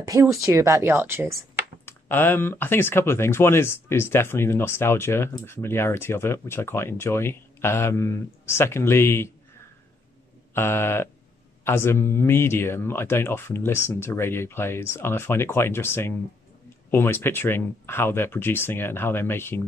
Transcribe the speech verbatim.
appeals to you about the Archers? Um, I think it's a couple of things. One is is definitely the nostalgia and the familiarity of it, which I quite enjoy. Um, secondly, uh, as a medium, I don't often listen to radio plays, and I find it quite interesting, almost picturing how they're producing it and how they're making